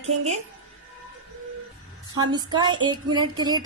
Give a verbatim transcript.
देखेंगे हम इसका एक मिनट के लिए